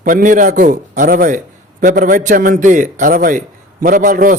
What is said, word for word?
పన్నీరాకు అరవై, paper white చామంతి అరవై, మురబాల్ రోజ్